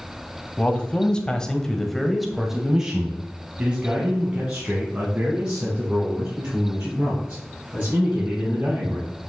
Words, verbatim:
While the film is passing through the various parts of the machine, it is guided and kept straight by various sets of rollers between which it runs, as indicated in the diagram.